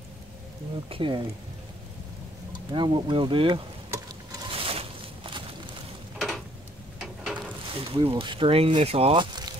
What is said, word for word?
Okay, now what we'll do is we will strain this off.